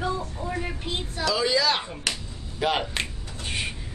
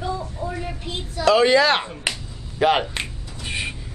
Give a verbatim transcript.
Go order pizza. Oh yeah. Got it.